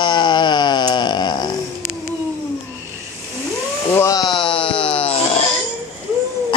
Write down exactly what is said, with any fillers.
Wah.